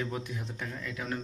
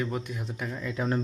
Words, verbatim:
বত্রিশ হাজার টাকা। এটা